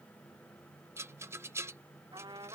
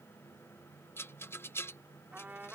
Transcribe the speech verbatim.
(no speech)